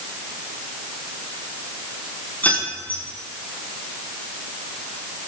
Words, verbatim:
(no speech)